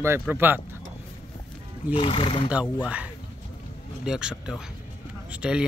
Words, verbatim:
भाई प्रभात, ये इधर बंधा हुआ है, देख सकते हो स्टेलियन।